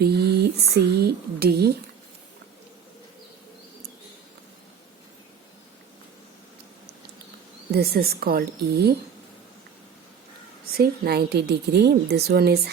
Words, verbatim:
B C D this is called E. See, ninety degree. This one is